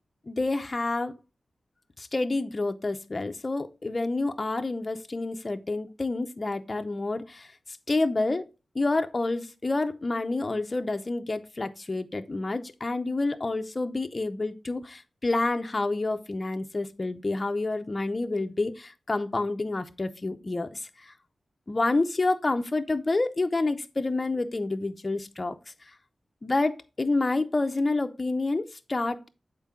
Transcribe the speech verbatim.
they have steady growth as well. So when you are investing in certain things that are more stable, your also your money also doesn't get fluctuated much, and you will also be able to plan how your finances will be, how your money will be compounding after a few years. Once you're comfortable, you can experiment with individual stocks, but in my personal opinion, start